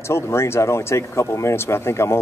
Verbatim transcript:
I told the Marines I'd only take a couple of minutes, but I think I'm